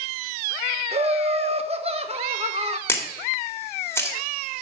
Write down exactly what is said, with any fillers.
(no speech)